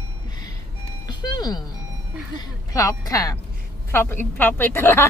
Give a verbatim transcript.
พร็อพค่ะพร็อพพร็อพไปตลาด